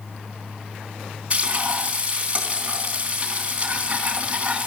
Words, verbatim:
(no speech)